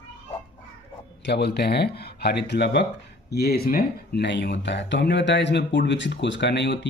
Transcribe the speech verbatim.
क्या बोलते हैं, हरित लवक, ये इसमें नहीं होता है। तो हमने बताया इसमें पूर्ण विकसित कोशिका नहीं होती।